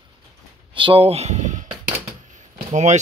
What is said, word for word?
So, machen wir